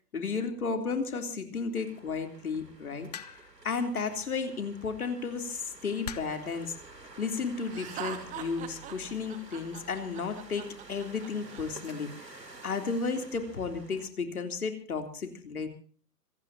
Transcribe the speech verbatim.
Real problems are sitting there quietly, right? And that's why important to stay balanced, listen to different views, questioning things, and not take everything personally. Otherwise, the politics becomes a toxic